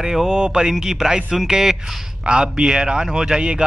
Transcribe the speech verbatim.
रहे हो, पर इनकी प्राइस सुन के आप भी हैरान हो जाइएगा।